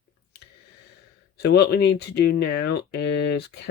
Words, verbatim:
So what we need to do now is